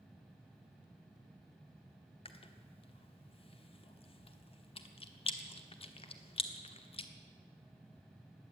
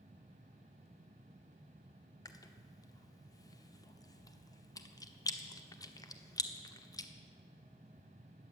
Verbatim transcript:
(no speech)